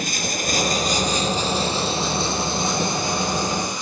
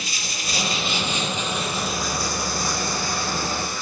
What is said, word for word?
(no speech)